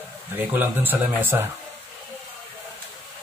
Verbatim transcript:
Lagay ko lang dun sa lamesa.